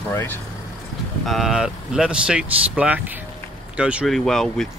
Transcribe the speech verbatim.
Parade. Uh, leather seats, black, goes really well with